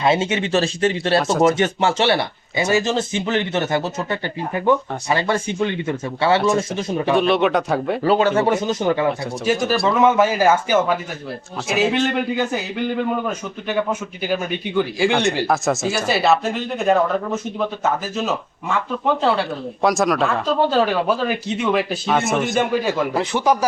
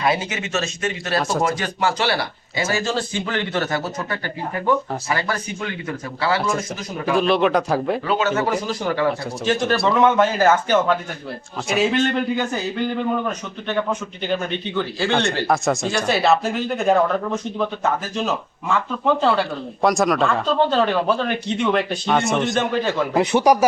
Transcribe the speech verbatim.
হাইনিকের ভিতরে শীতের ভিতরে এত গর্জিয়াস মাল চলে না, এর জন্য সিম্পলের ভিতরে থাকবো, ছোট একটা পিন থাকবো আর একবার সিম্পলের ভিতরে থাকবো, কালারগুলো অনেক সুন্দর সুন্দর, শুধু লোগোটা থাকবে, লোগোটা থাকবে সুন্দর সুন্দর কালার থাকবে। যেহেতু এটা বড় মাল ভাই, এটা আজকে অফার দিতেছি ভাই, এটা अवेलेबल ঠিক আছে, अवेलेबल মনে করেন সত্তর টাকা পঁয়ষট্টি টাকা আমরা বিক্রি করি अवेलेबल, ঠিক আছে। এটা আপনাদের ভিতর থেকে যারা অর্ডার করবে শুধুমাত্র তাদের জন্য মাত্র পঞ্চান্ন টাকা করবে, পঞ্চান্ন টাকা, মাত্র পঞ্চান্ন টাকা। বলতে কি দিব ভাই, একটা সিলির মজুরি দাম কয়টা এখন? আমি সুতার